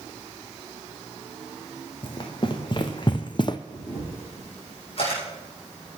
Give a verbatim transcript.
(no speech)